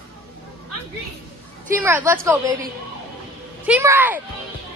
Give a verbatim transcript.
I'm green. Team Red, let's go, baby. Team Red!